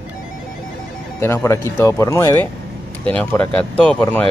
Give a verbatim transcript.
Tenemos por aquí todo por nueve. Tenemos por acá todo por nueve.